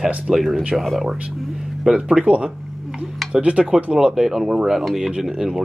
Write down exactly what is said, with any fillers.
test later and show how that works. Mm-hmm. But it's pretty cool, huh? Mm-hmm. So just a quick little update on where we're at on the engine, and we'll